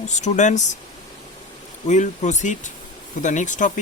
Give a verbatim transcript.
Students, we will proceed to the next topic.